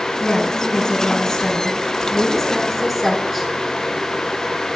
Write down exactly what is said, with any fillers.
Yes, we totally understand. Maybe stress is a set